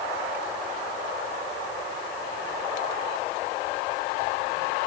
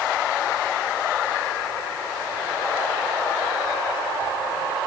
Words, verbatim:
(no speech)